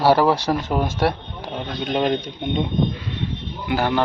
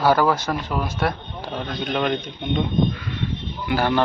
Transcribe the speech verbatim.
ବାହାର ବସିଛନ୍ତି ସମସ୍ତେ। ତାପରେ ବିଲ ବାଡ଼ି ଦେଖନ୍ତୁ ଧାନ